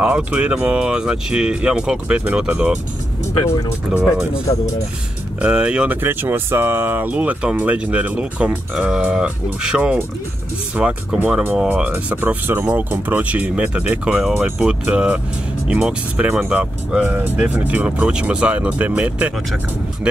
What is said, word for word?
Autu idemo, znači imamo koliko, pet minuta do... pet minuta, do pet minuta, dobro, da. E, I onda krećemo sa Luletom, Legendary Lukom e, u show. Svakako moramo sa profesorom Oukom proći metadekove ovaj put e, i Mox je spreman da e, definitivno proučimo zajedno te mete. Očekamo.